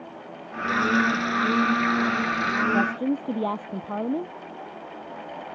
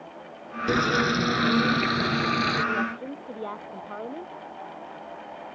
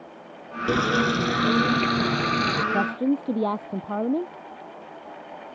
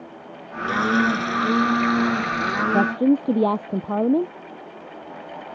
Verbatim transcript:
Questions to be asked in Parliament?